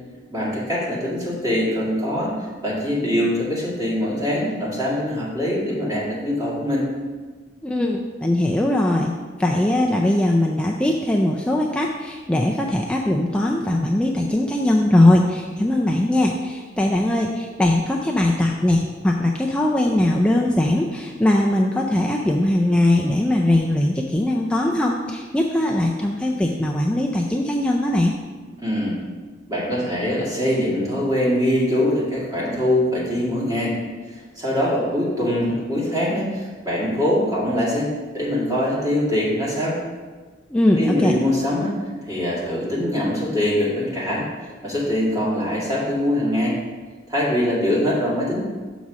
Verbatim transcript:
Bằng cái cách là tính số tiền cần có và chia đều cho cái số tiền mỗi tháng làm sao cho nó hợp lý để mà đạt được nhu cầu của mình. Ừm, mình hiểu rồi. Vậy á, là bây giờ mình đã biết thêm một số cái cách để có thể áp dụng toán và quản lý tài chính cá nhân rồi. Cảm ơn bạn nha. Vậy bạn ơi, bạn có cái bài tập nè, hoặc là cái thói quen nào đơn giản mà mình có thể áp dụng hàng ngày để mà rèn luyện cái kỹ năng toán không? Nhất á, là trong cái việc mà quản lý tài chính cá nhân đó bạn. Ừm, Bạn có thể là xây dựng thói quen ghi chú được các khoản thu và chi mỗi ngày. Sau đó vào cuối tuần, cuối tháng á, bạn cố cộng lại xem để mình coi nó tiêu tiền ra sao. Ừm, Khi ok. mà đi mua sắm á, thì à, thử tính nhẩm số tiền mình phải trả và số tiền còn lại sau khi mua hàng ngày, thay vì là dựa hết vào máy tính.